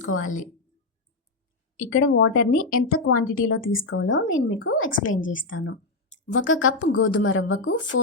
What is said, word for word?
తీసుకోవాలి. ఇక్కడ వాటర్ని ఎంత క్వాంటిటీలో తీసుకోవాలో నేను మీకు ఎక్స్ప్లెయిన్ చేస్తాను. ఒక కప్ గోధుమ రవ్వకు ఫోర్